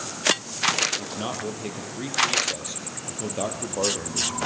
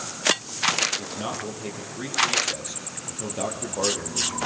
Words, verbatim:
If not, we'll take a brief recess until Doctor Barter returns.